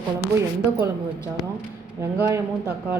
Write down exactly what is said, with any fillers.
குழம்பு எந்த குழம்பு வச்சாலும் வெங்காயமும் தக்காளி